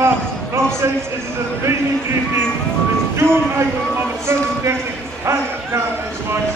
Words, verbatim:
Nog steeds is het een beetje drieëntien. Dus doen eigenlijk van het zesenzestig en ja, is